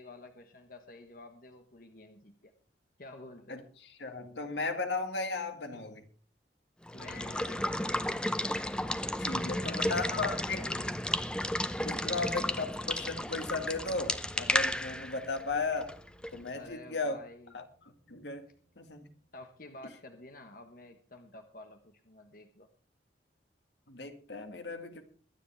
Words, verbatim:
वाला क्वेश्चन का सही जवाब दे वो पूरी गेम जीत गया। क्या बोलते हैं? अच्छा तो मैं बनाऊंगा या आप बनाओगे? कोई सा दे दो, अगर मैं बता पाया तो मैं जीत गया। टफ की बात कर दी ना, अब मैं एकदम टफ वाला पूछूंगा, देख लो। देखता है मेरा भी